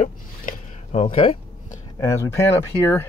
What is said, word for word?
Okay, as we pan up here,